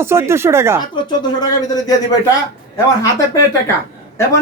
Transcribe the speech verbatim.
চোদ্দশো টাকা, মাত্র চোদ্দশো টাকার ভিতরে দিয়ে দিব এটা। এবং হাতে পেয়ে টাকা। এবং